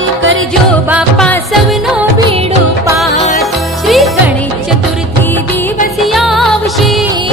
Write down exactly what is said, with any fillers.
करजो बापा सबनो बीड़ो पार। श्री गणेश चतुर्थी दिवस आवशे।